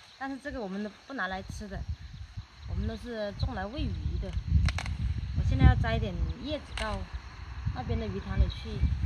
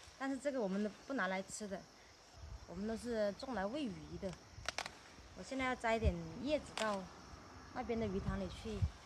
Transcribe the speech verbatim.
但是这个我们不拿来吃的，我们都是种来喂鱼的。我现在要摘点叶子到那边的鱼塘里去。